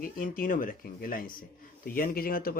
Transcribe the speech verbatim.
इन तीनों में रखेंगे लाइन से। तो यन की जगह तो